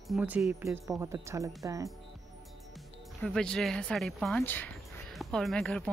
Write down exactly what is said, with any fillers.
मुझे ये प्लेस बहुत अच्छा लगता है। बज रहे हैं साढ़े पाँच और मैं घर